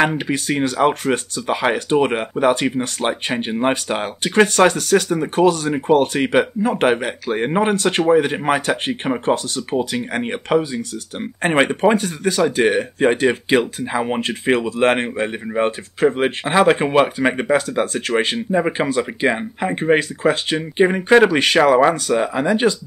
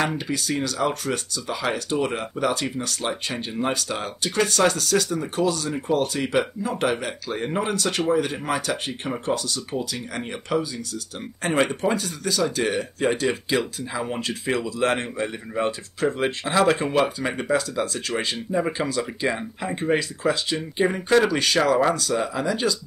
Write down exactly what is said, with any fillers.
and be seen as altruists of the highest order without even a slight change in lifestyle. To criticise the system that causes inequality, but not directly, and not in such a way that it might actually come across as supporting any opposing system. Anyway, the point is that this idea, the idea of guilt and how one should feel with learning that they live in relative privilege, and how they can work to make the best of that situation, never comes up again. Hank raised the question, gave an incredibly shallow answer, and then just